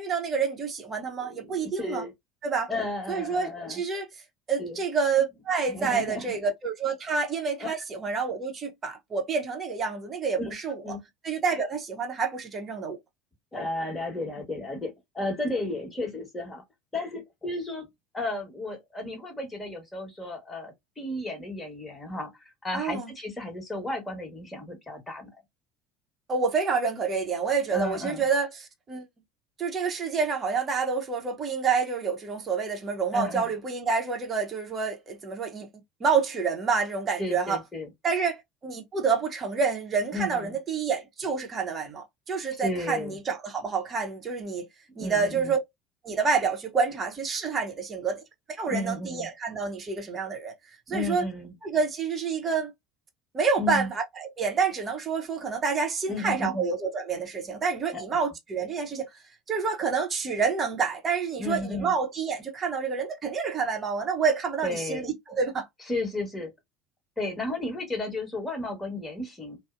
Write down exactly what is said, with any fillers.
遇到那个人你就喜欢他吗？也不一定啊，是，对吧？嗯所以说嗯嗯嗯嗯，其实，呃，是。这个外在的这个就是说他因为他喜欢，然后我就去把我变成那个样子，那个也不嗯是我，嗯。那就代表他喜欢的还不是真正的我。呃，了解了解了解，呃，这点也确实是哈。但是就是说，呃，我呃，你会不会觉得有时候说，呃，第一眼的演员哈，呃，还是啊。其实还是受外观的影响会比较大呢？呃，我非常认可这一点，我也觉得我其实觉嗯嗯。得，嗯，就是这个世界上好像大家都说说不应该就是有这种所谓的什么容貌焦虑，嗯嗯。不应该说这个就是说，呃，怎么说，以以貌取人吧，这种感是觉哈。是是。但是你不得不承认，人看到人的嗯。第一眼就是看的外貌，就是在看你是。长得好不好看，就是你你的就是说嗯嗯。你的外表去观察，去试探你的性格，因为没有人能第一眼嗯嗯。看到你是一个什么样的人。所以说嗯嗯。这个其实是一个没有办法嗯。改变，但只能说说可能大家心态上会嗯嗯。有所转变的事情。但是你说以貌取人这件事情，就是说可能取人能改，但是你说以嗯嗯。貌第一眼去看到这个人，那肯定是看外貌啊，那我也看不到你心对，里，对吧？是是是。对，然后你会觉得就是说外貌跟言行